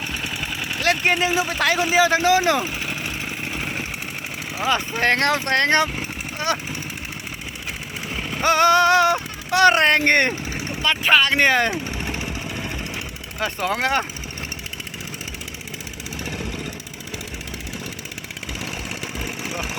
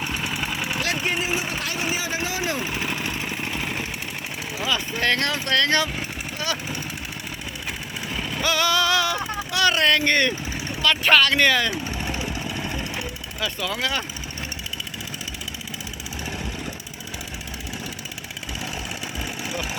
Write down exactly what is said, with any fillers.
เล่นเกียร์หนึ่งลูกไปไต่คนเดียวทางโน้นหนูแสงครับแสงครับเออแรงอีปัดฉากเนี่ยสองนะ